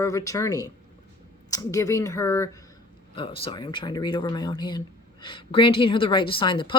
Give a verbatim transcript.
of attorney, giving her, oh, sorry, I'm trying to read over my own hand, granting her the right to sign the